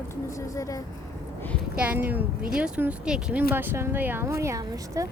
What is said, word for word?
Gördüğünüz üzere yani biliyorsunuz ki Ekim'in başlarında yağmur yağmıştı.